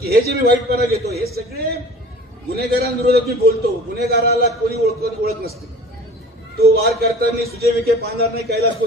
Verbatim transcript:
की हे जे मी वाईटपणा घेतो हे सगळे गुन्हेगारांविरोधात मी बोलतो. गुन्हेगाराला कोणी ओळख ओळख नसते. तो वार करताना सुजय विखे पाहणार नाही, कैलास